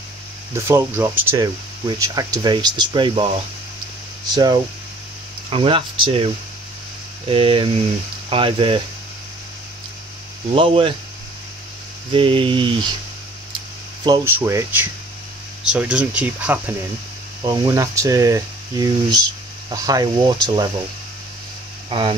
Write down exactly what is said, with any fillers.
the float drops too, which activates the spray bar. So I'm going to have to um, either lower the float switch so it doesn't keep happening, or I'm going to have to use a high water level. And